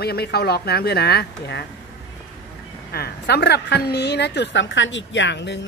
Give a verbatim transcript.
ยังไม่เข้าล็อกนะเพื่อนนะนี่ฮะอ่าสำหรับคันนี้นะจุดสำคัญอีกอย่างหนึ่ง